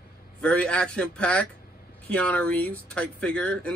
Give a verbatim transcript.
Very action-packed, Keanu Reeves type figure in